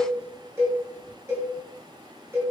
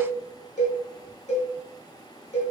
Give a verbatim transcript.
(no speech)